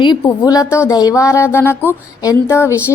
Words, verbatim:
ఈ పువ్వులతో దైవారాధనకు ఎంతో విశేష